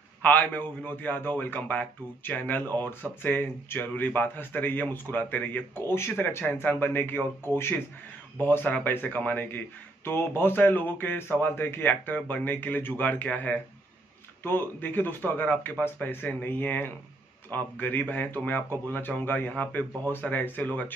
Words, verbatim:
हाय, मैं हूँ Vinod Yadav. Welcome back to channel. और सबसे जरूरी बात, हंसते रहिए, मुस्कुराते रहिए, कोशिश एक अच्छा इंसान बनने की और कोशिश बहुत सारा पैसे कमाने की। तो बहुत सारे लोगों के सवाल थे कि एक्टर बनने के लिए जुगाड़ क्या है। तो देखिए दोस्तों, अगर आपके पास पैसे नहीं हैं, आप गरीब हैं, तो मैं आपको बोलना चाहूँगा यहाँ पे बहुत सारे ऐसे लोग